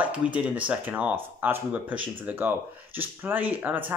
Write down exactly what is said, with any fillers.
like we did in the second half as we were pushing for the goal. Just play an attack.